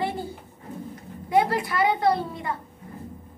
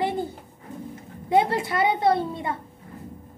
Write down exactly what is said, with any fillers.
랩을 잘해서입니다.